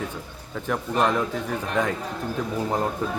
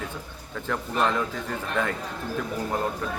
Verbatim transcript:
त्याच्या पुढं आल्यावरती जे झाडं आहेत तिथून ते बघून मला वाटतं